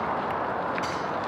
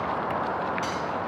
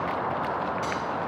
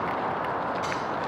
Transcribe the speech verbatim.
(no speech)